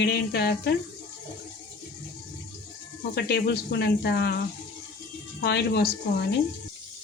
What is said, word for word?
వేడైన తర్వాత ఒక టేబుల్ స్పూన్ అంత ఆయిల్ పోసుకోవాలి.